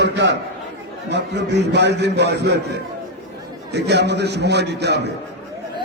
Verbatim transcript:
সরকার মাত্র বিশ বাইশ দিন বয়স হয়েছে, একে আমাদের সময় দিতে হবে।